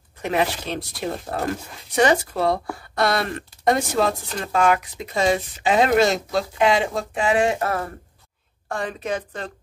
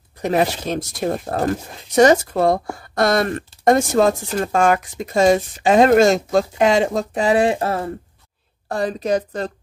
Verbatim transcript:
play match games too with them. So that's cool. Um, let me see what else is in the box because I haven't really looked at it. Looked at it. Um, uh, we got the